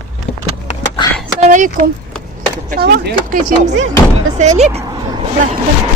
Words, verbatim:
السلام عليكم. صباح كيف كيتجي مزيان؟ لاباس عليك؟ الله يحفظك.